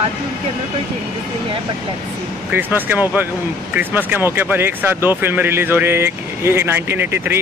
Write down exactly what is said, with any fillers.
Bathroom के अंदर कोई चेंजेस नहीं है, बट लेट्स सी। क्रिसमस के मौके क्रिसमस के मौके पर एक साथ दो फिल्में रिलीज हो रही है, एक, एक नाइनटीन एटी थ्री